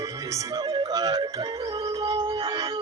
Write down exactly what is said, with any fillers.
This is